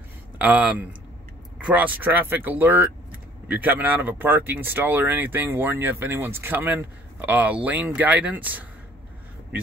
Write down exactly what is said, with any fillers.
Um, cross traffic alert. You're coming out of a parking stall or anything, warn you if anyone's coming. Uh, lane guidance.